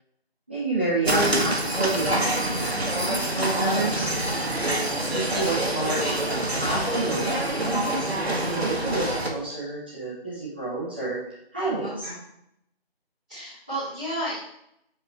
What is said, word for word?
Maybe very young, organized, trustworthy with others. He feels more confident in walking as he moves a little closer to busy roads or highways. Okay. Well, yeah.